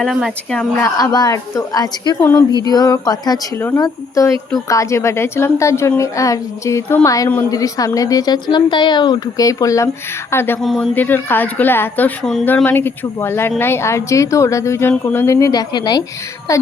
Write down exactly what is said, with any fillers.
আজকে আমরা আবার তো আজকে কোনো ভিডিওর কথা ছিল না, তো একটু কাজে বেড়াইছিলাম তার জন্য। আর যেহেতু মায়ের মন্দিরের সামনে দিয়ে যাচ্ছিলাম তাই ঢুকেই পড়লাম। আর দেখো মন্দিরের কাজগুলো এত সুন্দর, মানে কিছু বলার নাই। আর যেহেতু ওরা দুজন কোনো দিনই দেখে নাই তার